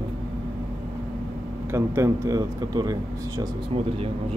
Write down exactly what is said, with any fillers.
контент этот, который сейчас вы смотрите, он уже